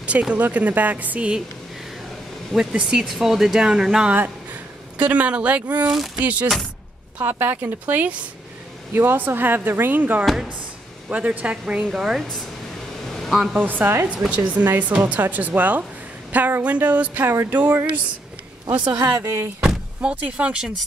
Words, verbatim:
Take a look in the back seat with the seats folded down or not. Good amount of leg room. These just pop back into place. You also have the rain guards, WeatherTech rain guards on both sides, which is a nice little touch as well. Power windows, power doors. Also have a multi-function